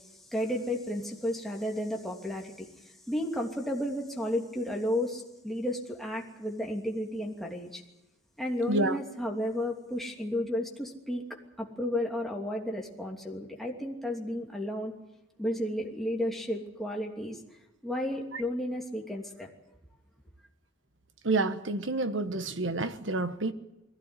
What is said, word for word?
guided by principles rather than the popularity. Being comfortable with solitude allows leaders to act with the integrity and courage. And Yeah. loneliness, however, push individuals to speak approval or avoid the responsibility. I think thus being alone builds le- leadership qualities while loneliness weakens them. Yeah, thinking about this real life, there are people